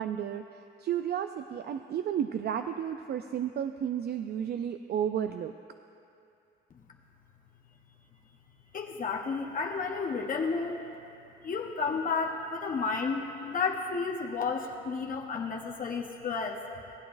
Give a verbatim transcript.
wonder, curiosity, and even gratitude for simple things you usually overlook. Exactly, and when you return home, you come back with a mind that feels washed clean of unnecessary stress.